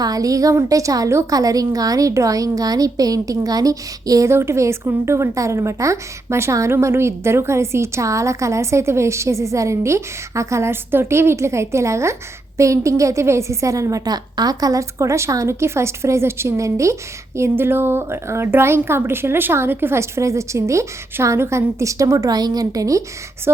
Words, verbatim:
ఖాళీగా ఉంటే చాలు కలరింగ్ కానీ డ్రాయింగ్ కానీ పెయింటింగ్ కానీ ఏదో ఒకటి వేసుకుంటూ ఉంటారనమాట. మా షాను మను ఇద్దరూ కలిసి చాలా కలర్స్ అయితే వేస్ట్ చేసేసారండి. ఆ కలర్స్ తోటి వీటికైతే ఇలాగా పెయింటింగ్ అయితే వేసేసారనమాట. ఆ కలర్స్ కూడా షానుకి ఫస్ట్ ప్రైజ్ వచ్చిందండి. ఇందులో డ్రాయింగ్ కాంపిటీషన్లో షానుకి ఫస్ట్ ప్రైజ్ వచ్చింది. షానుకి అంత ఇష్టము డ్రాయింగ్ అంటేని. సో